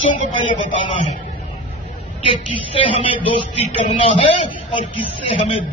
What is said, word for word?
बच्चों को पहले बताना है कि किससे हमें दोस्ती करना है और किससे हमें